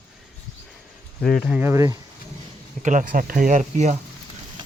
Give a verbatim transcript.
Rate ਹੈਗਾ ਵੀਰੇ ਇੱਕ ਲੱਖ ਸੱਠ ਹਜ਼ਾਰ ਰੁਪਈਆ।